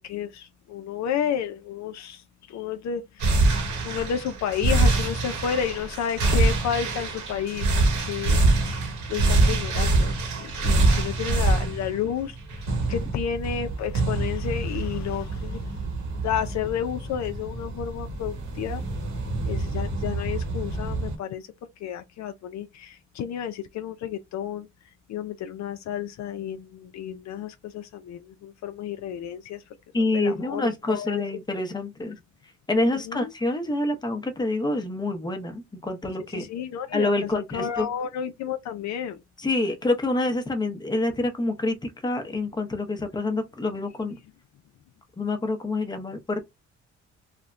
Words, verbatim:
que uno ve, uno, uno, es de, uno es de su país, así uno se fuera y no sabe qué falta en su país, si lo están ignorando, si no tiene la, la luz que tiene Exponencia y no hacer de uso de eso de una forma productiva, es, ya, ya no hay excusa, me parece, porque a que Bad Bunny, ¿quién iba a decir que en un reggaetón iba a meter una salsa y en, y en esas cosas también, en formas de irreverencias? Porque y dice unas cosas interesantes. En esas ¿no? canciones, esa del apagón que te digo es muy buena en cuanto a lo sí, que sí, no, a lo del contexto. Lo último también. Sí, creo que una de esas también él la tira como crítica en cuanto a lo que está pasando, lo mismo con, no me acuerdo cómo se llama, el puerto,